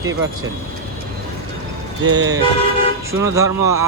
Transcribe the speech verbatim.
দেখতেই পাচ্ছেন যে শূন্য ধর্ম